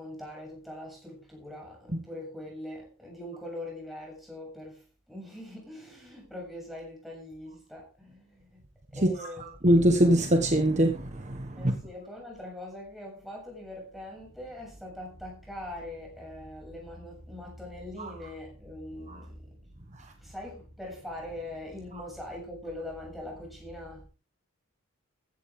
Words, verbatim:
montare tutta la struttura, pure quelle di un colore diverso per proprio, sai, dettaglista. Sì, E, molto soddisfacente. eh sì, e poi un'altra cosa che ho fatto divertente è stata attaccare eh, le mano- mattonelline, ehm, sai, per fare il mosaico, quello davanti alla cucina.